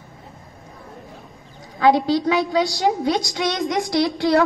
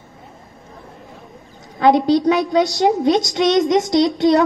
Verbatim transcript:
I repeat my question. Which tree is the state tree of